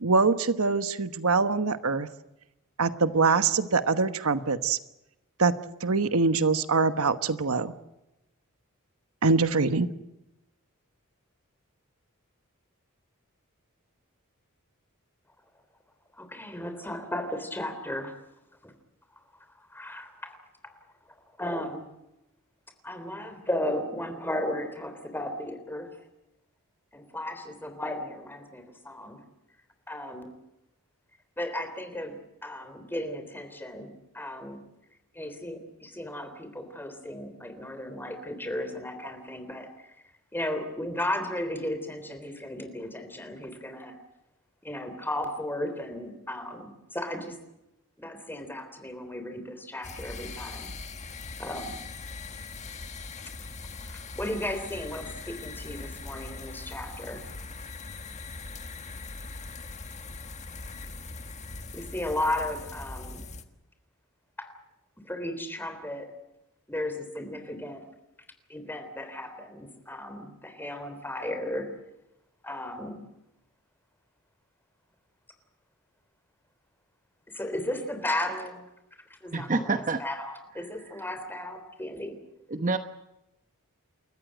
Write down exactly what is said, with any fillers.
Woe to those who dwell on the earth at the blast of the other trumpets that the three angels are about to blow. End of reading. Okay, let's talk about this chapter. Um, I love the one part where it talks about the earth and flashes of lightning. It reminds me of a song. Um, but I think of um, getting attention. Um, you know, you see, you've seen a lot of people posting like Northern Light pictures and that kind of thing. But you know, when God's ready to get attention, He's going to get the attention. He's going to, you know, call forth, and um, so I just that stands out to me when we read this chapter every time. Um, what are you guys seeing? What's speaking to you this morning in this chapter? We see a lot of, um, for each trumpet, there's a significant event that happens. Um, the hail and fire. Um, so is this the battle? This is not the last battle. Is this the last battle, Candy? No.